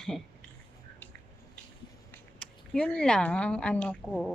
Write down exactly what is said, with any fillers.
Yun lang ang ano ko.